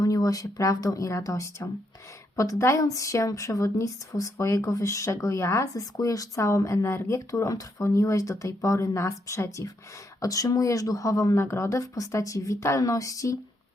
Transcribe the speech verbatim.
pełniło się prawdą i radością. Poddając się przewodnictwu swojego wyższego ja, zyskujesz całą energię, którą trwoniłeś do tej pory na sprzeciw. Otrzymujesz duchową nagrodę w postaci witalności